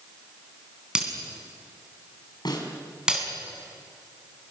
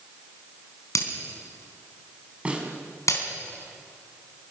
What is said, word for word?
(no speech)